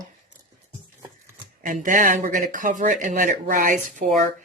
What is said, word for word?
And then we're going to cover it and let it rise for